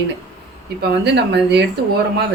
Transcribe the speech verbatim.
இப்போ வந்து நம்ம இதை எடுத்து ஓரமாக